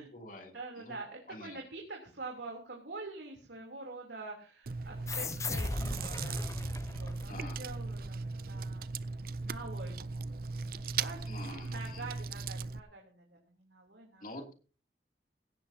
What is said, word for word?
Бывает. Да-да-да, это такой М. напиток слабоалкогольный, своего рода ацтекское пиво. Оно Ага. сделано на на алоэ. Кажется, на М. агаве, на агаве, на агаве, наверно, не на алоэ, на Ну агаве. вот